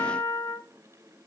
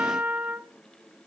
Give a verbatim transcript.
(no speech)